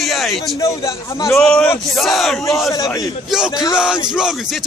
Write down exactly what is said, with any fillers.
age. Know that Hamas no, no, no, you're Quran's wrong.